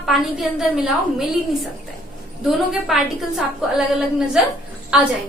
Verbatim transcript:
पानी के अंदर मिलाओ, मिल ही नहीं सकता है। दोनों के पार्टिकल्स आपको अलग अलग नजर आ जाएंगे।